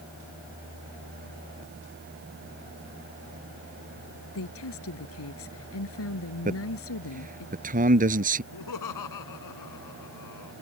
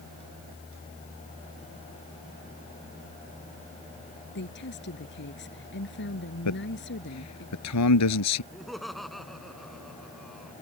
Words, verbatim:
They tested the cakes and found them but, nicer than... But Tom doesn't see...